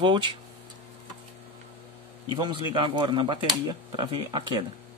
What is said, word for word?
volts. E vamos ligar agora na bateria para ver a queda.